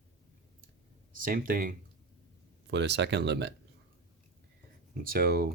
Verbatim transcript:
Same thing for the second limit. And so